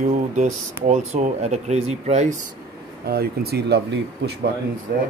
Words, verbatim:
You this also at a crazy price. Uh, you can see lovely push buttons there.